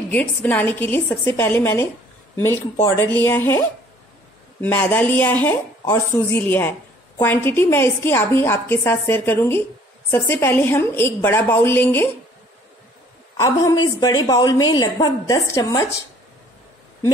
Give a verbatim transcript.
गिट्स बनाने के लिए सबसे पहले मैंने मिल्क पाउडर लिया है, मैदा लिया है और सूजी लिया है। क्वांटिटी मैं इसकी अभी आपके साथ शेयर करूंगी। सबसे पहले हम एक बड़ा बाउल लेंगे। अब हम इस बड़े बाउल में लगभग दस चम्मच